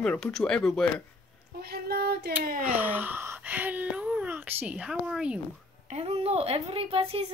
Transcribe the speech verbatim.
I'm gonna put you everywhere. Oh, hello there. Hello, Roxy. How are you? I don't know. Everybody's